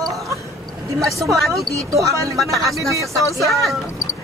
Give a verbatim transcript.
Di masumagi dito ang mataas na sasakyan.